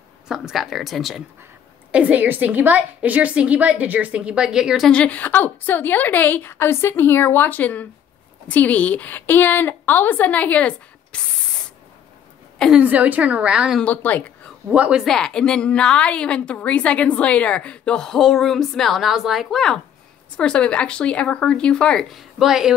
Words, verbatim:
Something's got their attention. Is it your stinky butt? Is your stinky butt? Did your stinky butt get your attention? Oh, so the other day I was sitting here watching T V and all of a sudden I hear this psst, and then Zoe turned around and looked like, what was that? And then not even three seconds later, the whole room smelled. And I was like, wow, it's the first time I've actually ever heard you fart. But it was